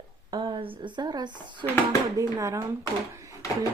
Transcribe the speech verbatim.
А зараз сьома година ранку.